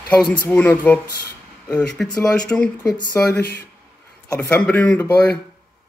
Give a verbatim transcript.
eintausendzweihundert Watt äh, Spitzeleistung kurzzeitig. Hatte Fernbedienung dabei.